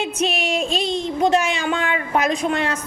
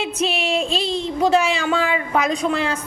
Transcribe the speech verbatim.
যে এই বোধহয় আমার ভালো সময় আসছে।